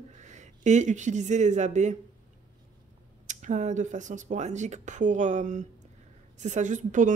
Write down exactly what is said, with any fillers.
et utiliser les abbés euh, de façon sporadique pour... Euh, c'est ça, juste pour donner